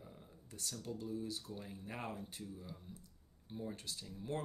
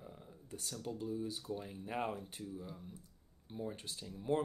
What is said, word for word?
uh, the simple blues going now into um, more interesting, more